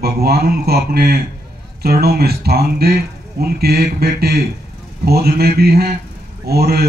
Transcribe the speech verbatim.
भगवान उनको अपने चरणों में स्थान दे। उनके एक बेटे फौज में भी हैं और